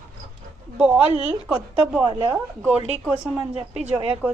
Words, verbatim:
ball, కొత్త ball Goldie కోసం అని చెప్పి జోయా కోసం